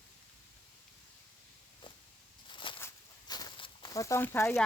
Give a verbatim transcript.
ก็ต้องใช้ยา